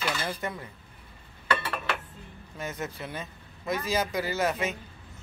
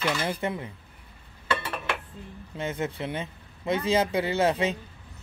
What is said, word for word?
decepcioné usted, hombre. Sí. Me decepcioné. Hoy sí ya perdí la fe.